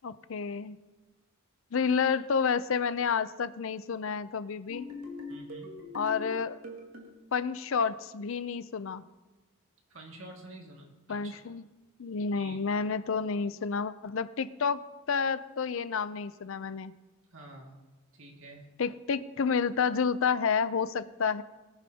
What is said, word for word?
Okay. Thriller तो वैसे मैंने आज तक नहीं सुना है कभी भी। हम्म हम्म। और पंच शॉट्स भी नहीं सुना। फन शॉट्स नहीं सुना? पंच, अच्छा। नहीं ठीक। मैंने तो नहीं सुना, मतलब टिकटॉक का तो ये नाम नहीं सुना मैंने। हाँ ठीक है। टिक टिक मिलता जुलता है, हो सकता है।